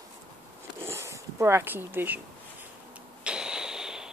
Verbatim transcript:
Bracky Vision.